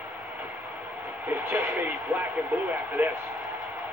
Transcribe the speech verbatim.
It's just me, black and blue after this.